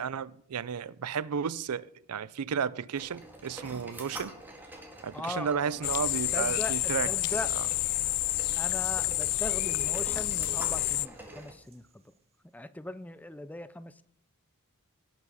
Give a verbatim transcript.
انا يعني بحب بص، يعني في كده ابلكيشن اسمه نوشن. الابلكيشن ده اه بحس ان هو بيبقى تصدق فيه تراك. تصدق اه انا بستخدم نوشن من اربع سنين خمس سنين خطر. اعتبرني لدي خمس